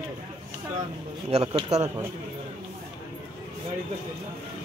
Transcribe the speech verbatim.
याला कट करा थोडा.